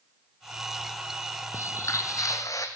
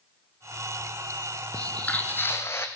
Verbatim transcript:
(no speech)